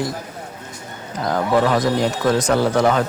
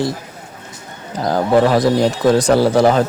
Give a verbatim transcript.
বড় হজের নিয়ত করেছে, আল্লাহ তাআলা হয়তো